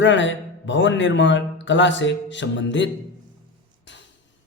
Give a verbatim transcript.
प्रणय भवन निर्माण कला से संबंधित।